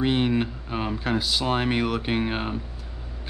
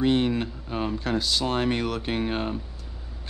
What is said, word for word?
green, um, kind of slimy looking um,